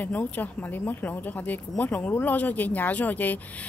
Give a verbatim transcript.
nấu cho mà đi mất lòng cho họ thì cũng mất lòng lú lo cho về nhà cho về